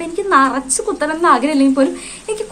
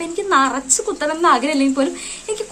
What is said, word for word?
എനിക്ക് നിറച്ച് കുത്തണം എന്ന് ആഗ്രഹമില്ലെങ്കിൽ പോലും എനിക്ക്